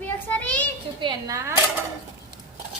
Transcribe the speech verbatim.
ఒకసారి చూపి అన్నా